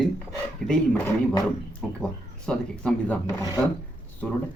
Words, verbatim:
இடையில் மட்டுமே வரும். ஓகேவா? ஸோ அதுக்கு எக்ஸாம்பிள் தான் அந்த பார்த்தா சுருட